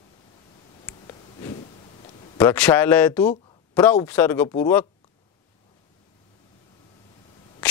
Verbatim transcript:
प्रक्षालयतु प्र उपसर्ग पूर्वक